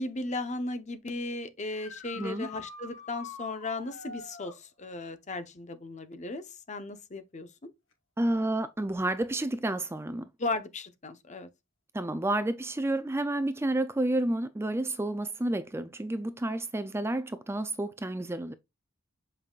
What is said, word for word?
gibi, lahana gibi, eee, Hı şeyleri hı. haşladıktan sonra nasıl bir sos, eee, tercihinde bulunabiliriz? Sen nasıl yapıyorsun? Aaa, buharda pişirdikten sonra mı? Buharda pişirdikten sonra, evet. Tamam, buharda pişiriyorum. Hemen bir kenara koyuyorum onu. Böyle soğumasını bekliyorum. Çünkü bu tarz sebzeler çok daha soğukken güzel oluyor.